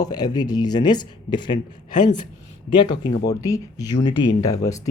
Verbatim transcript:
of every religion is different. Hence, they are talking about the unity in diversity.